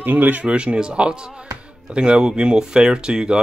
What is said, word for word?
English version is out. I think that would be more fair to you guys.